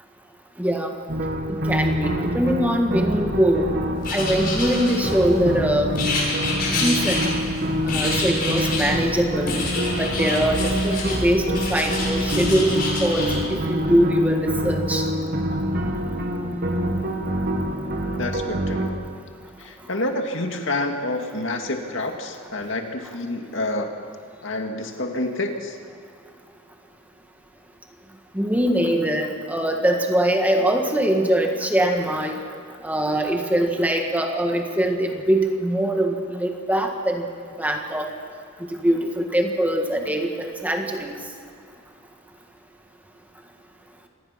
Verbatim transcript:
Yeah, it can be, depending on when you go. I went during the shoulder um, season, uh, so it was manageable. But there are definitely ways to find more scheduled spots if you do your research. That's good to know. I'm not a huge fan of massive crowds. I like to feel uh, I'm discovering things. Me neither. Uh, that's why I also enjoyed Chiang Mai. Uh, it felt like uh, uh, it felt a bit more laid back than Bangkok, with the beautiful temples and elephant sanctuaries.